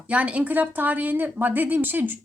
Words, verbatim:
Yani inkılap tarihini dediğim şey